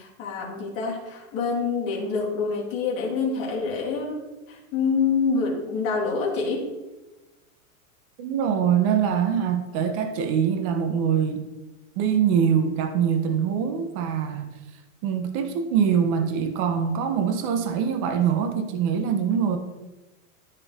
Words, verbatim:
à, gì ta bên điện lực đồ này kia để liên hệ để um, đào lửa chị. Đúng rồi, nên là hả, kể cả chị là một người đi nhiều, gặp nhiều tình huống và ừ, tiếp xúc nhiều mà chị còn có một cái sơ sẩy như vậy nữa thì chị nghĩ là những người